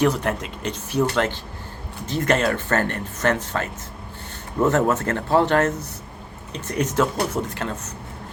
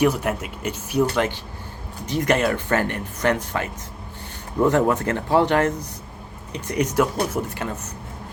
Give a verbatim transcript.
feels authentic. It feels like these guys are a friend and friends fight. Rosa once again apologizes. It's it's the whole for this kind of